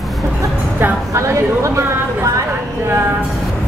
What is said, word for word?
Jangan kalau di rumah biasa aja.